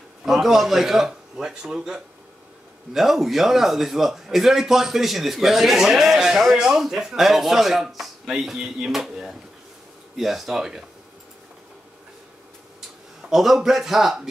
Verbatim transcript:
Oh, go on, Laker. Lex Luger. No, you're out of this as well. Is there any point finishing this question? Yes, yes. Carry on. Definitely. Uh, sorry. Chance. No, you, you, you, yeah. Yeah. Start again. Although Bret Hart